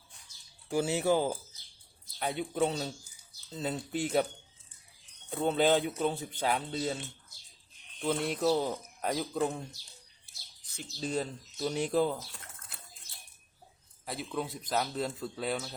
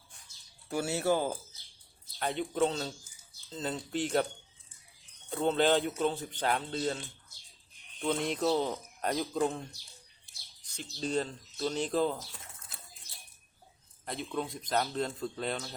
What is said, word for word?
ตัวนี้ก็อายุกรงหนึ่งหนึ่งปีกับรวมแล้วอายุกรงสิบสามเดือนตัวนี้ก็อายุกรงสิบเดือนตัวนี้ก็อายุกรงสิบสามเดือนฝึกแล้วนะครับ